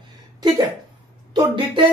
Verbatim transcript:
ठीक है। तो डिटेल